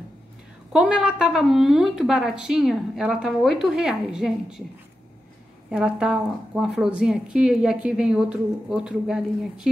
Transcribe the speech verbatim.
Como ela tava muito baratinha, ela tava oito reais, gente. Ela tá com a florzinha aqui e aqui vem outro, outro galinho aqui.